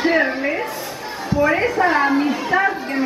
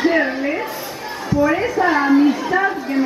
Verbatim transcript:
Por esa amistad que